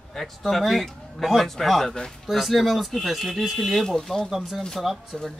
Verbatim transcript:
extra तो मैं बहुत हाँ, तो इसलिए मैं उसकी फैसिलिटीज के लिए बोलता हूँ कम से कम सर आप सेवेंटी